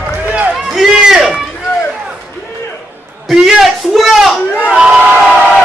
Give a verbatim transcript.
Yeah! B X, what up?